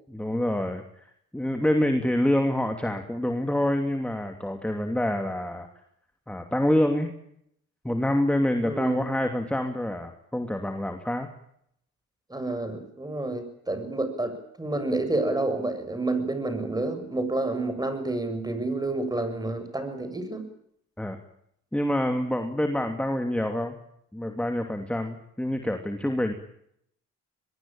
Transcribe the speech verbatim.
Đúng rồi. Bên mình thì lương họ trả cũng đúng thôi, nhưng mà có cái vấn đề là à, tăng lương ấy. Một năm bên mình là tăng có Ừ. hai phần trăm thôi à, không cả bằng lạm phát. À, đúng rồi, tại mình, ở, mình nghĩ thì ở đâu cũng vậy, mình bên mình cũng nữa, một lần một năm thì review lương một lần mà tăng thì ít lắm. À. Nhưng mà bọn bên bạn tăng được nhiều không? Được bao nhiêu phần trăm? Như, như kiểu tính trung bình.